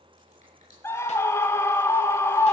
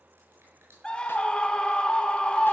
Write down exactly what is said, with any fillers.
(no speech)